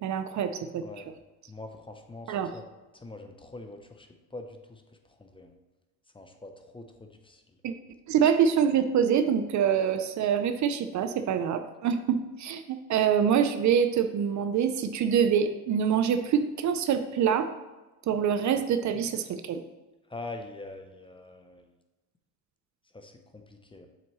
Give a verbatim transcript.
Elle est incroyable cette Ouais. voiture. Moi, franchement, c'est pour Alors, ça. Tu sais, moi, j'aime trop les voitures. Je sais pas du tout ce que je prendrais. C'est un choix trop, trop difficile. c'est pas la question que je vais te poser, donc euh, ça- réfléchis pas, c'est pas grave. Euh, moi, je vais te demander si tu devais ne manger plus qu'un seul plat pour le reste de ta vie, ce serait lequel? Aïe, aïe, aïe. Ça, c'est compliqué.